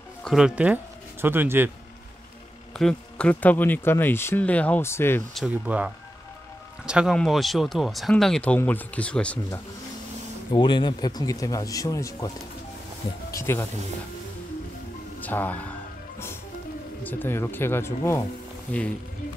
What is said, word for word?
그럴 때 저도 이제 그, 그렇다 보니까는 이 실내 하우스에 저기 뭐야 차광목을 씌워도 상당히 더운 걸 느낄 수가 있습니다. 올해는 배풍기 때문에 아주 시원해질 것 같아요. 네, 기대가 됩니다. 자, 어쨌든 이렇게 해가지고 이